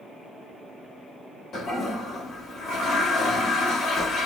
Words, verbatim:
(no speech)